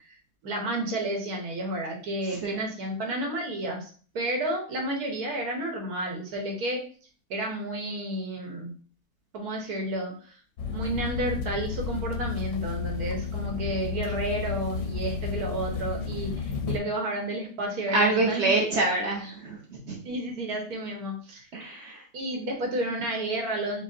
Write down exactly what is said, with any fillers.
la mancha le decían ellos, ¿verdad? Que, que Sí. nacían con anomalías, pero la mayoría era normal, solo que era muy, ¿cómo decirlo? Muy neandertal su comportamiento, entonces como que guerrero y esto que lo otro, y, y lo que bajaron del espacio era Arco y totalmente, flecha, ¿verdad? sí, sí, sí, así mismo. Y después tuvieron una guerra, lo